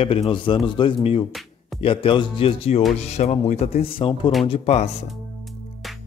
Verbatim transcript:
febre nos anos dois mil e até os dias de hoje chama muita atenção por onde passa.